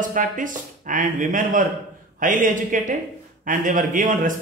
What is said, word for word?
practiced and women were highly educated and they were given respect.